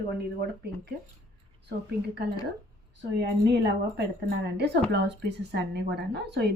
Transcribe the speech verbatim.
ఇదిగోండి ఇది కూడా pink, so pink colour. So ఇవన్నీ ఇలా పెడుతున్నానండి. సో బ్లౌజ్ పీసెస్ అన్నీ కూడాను. సో